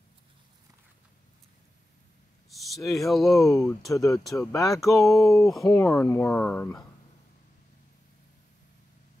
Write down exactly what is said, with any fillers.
Say hello to the tobacco hornworm.